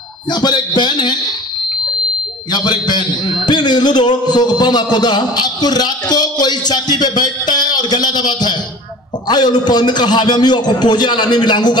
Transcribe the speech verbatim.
यहाँ पर एक बहन है, यहाँ पर एक बहन है। आपको रात को कोई छाती पे बैठता है और गला दबाता है।